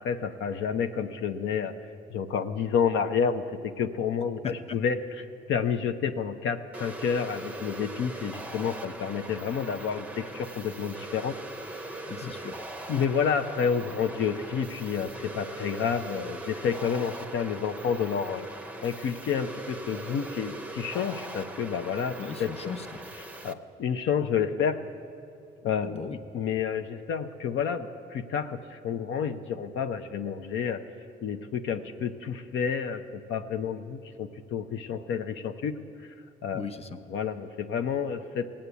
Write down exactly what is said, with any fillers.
Après, ça sera jamais comme je le faisais, heu, il y a encore dix ans en arrière où c'était que pour moi, où là je pouvais faire mijoter pendant quatre-cinq heures avec mes épices et justement ça me permettait vraiment d'avoir une texture complètement différente. Ça, c'est sûr. Mais voilà, après on grandit aussi et puis, heu, c'est pas très grave, heu, j'essaye quand même en tout cas à mes enfants de leur, heu, inculquer un petit peu ce goût qui qui change parce que, bah, voilà, Oui, c'est une peut-être chance. alors une chance, je l'espère, heu, Bah oui. mais heu, j'espère que voilà, plus tard quand ils seront grands, ils se diront pas: «Bah, je vais manger, heu, les trucs un petit peu tout faits, heu, qui ont pas vraiment de goût, qui sont plutôt riches en sel, riches en sucre». Heu, Oui, c'est ça. voilà, donc c'est vraiment, heu, cette